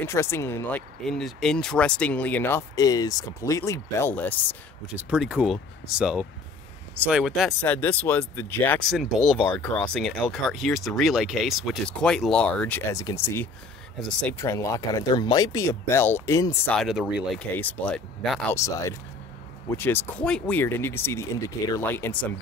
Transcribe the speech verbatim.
interestingly, like, in, interestingly enough, is completely bellless, which is pretty cool. So, so yeah, with that said, this was the Jackson Boulevard crossing in Elkhart. Here's the relay case, which is quite large, as you can see. Has a Safetran lock on it. There might be a bell inside of the relay case, but not outside, which is quite weird. And you can see the indicator light and some